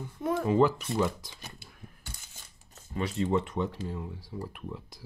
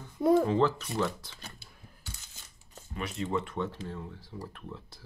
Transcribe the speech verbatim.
Moi... Watt to watt. Moi je dis watt watt, mais ouais, c'est watt to watt.